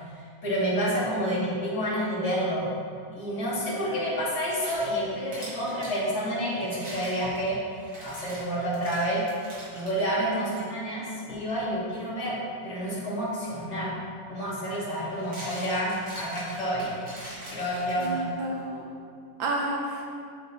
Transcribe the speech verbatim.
pero me pasa como de que tengo ganas de verlo. Y no sé por qué me pasa eso y estoy recontra pensando en él, que se fue de viaje a hacer world travel y vuelve a ver dos semanas y digo, ay, lo quiero ver, pero no sé cómo accionar, cómo hacerle saber como, hola, acá estoy, quiero ver qué onda. Ah,